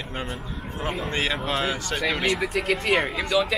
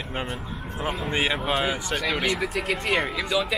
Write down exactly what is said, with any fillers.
At the moment, we're up on the Empire State Building. Leave the ticket here. If don't